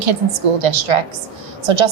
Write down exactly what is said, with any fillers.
kids in school districts. So just